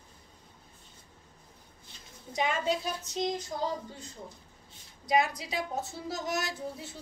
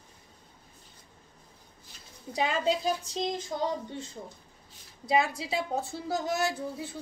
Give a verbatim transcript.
যা দেখাচ্ছি সব দুশো। যার যেটা পছন্দ হয় জলদি